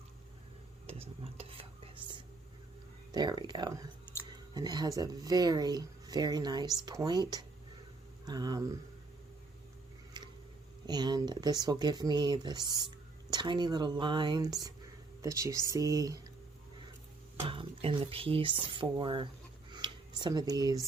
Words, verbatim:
Doesn't want to focus. There we go. And it has a very, very nice point. Um, and this will give me this tiny little lines that you see um, in the piece for some of these